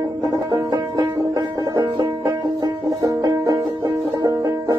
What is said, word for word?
(no speech)